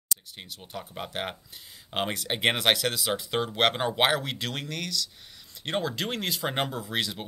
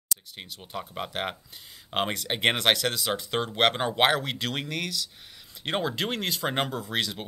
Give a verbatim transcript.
sixteen, so we'll talk about that. Um, again, as I said, this is our third webinar. Why are we doing these? You know, we're doing these for a number of reasons, but